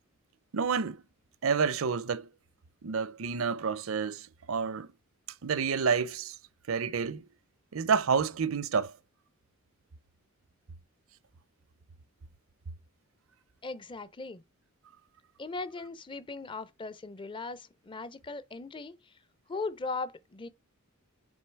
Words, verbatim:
No one ever shows the the cleaner process or the real life's fairy tale is the housekeeping stuff. Exactly. Imagine sweeping after Cinderella's magical entry, who dropped